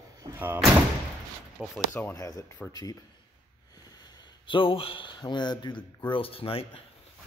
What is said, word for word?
Um, hopefully someone has it for cheap. So I'm gonna do the grills tonight.